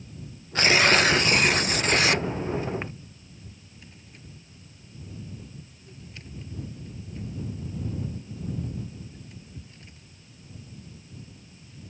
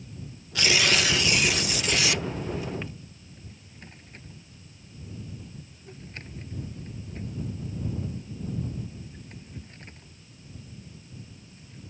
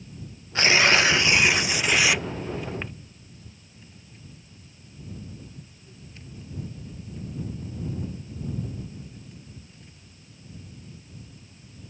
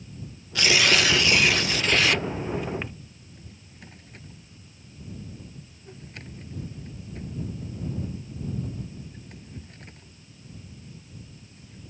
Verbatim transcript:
(no speech)